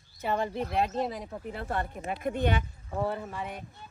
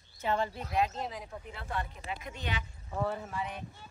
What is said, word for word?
चावल भी रेडी है, मैंने पतीला उतार के रख दिया है और हमारे